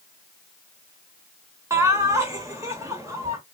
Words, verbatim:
(no speech)